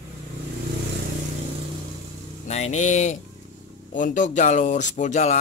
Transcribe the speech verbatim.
Nah ini untuk jalur spool jalan